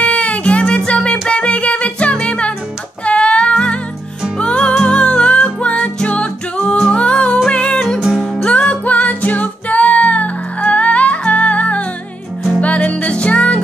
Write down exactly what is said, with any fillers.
Give it to me, baby, give it to me, motherfucker. Ooh, look what you're doing. Look what you've done. But in this jungle